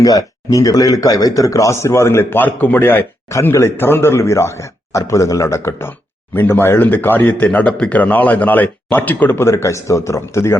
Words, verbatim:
நீங்க பிள்ளைகளுக்காய் வைத்திருக்கிற ஆசீர்வாதங்களை பார்க்கும்படியாய் கண்களை திறந்தருளுவீராக. அற்புதங்கள் நடக்கட்டும். மீண்டும் எழுந்து காரியத்தை நடப்பிக்கிற நாளா இந்த நாளை மாற்றிக் கொடுப்பதற்காய் ஸ்தோத்திரம். துதிகன